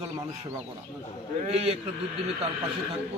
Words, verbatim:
মানুষ সেবা করা, এই একটা দুর্দিনে তার পাশে থাকবো।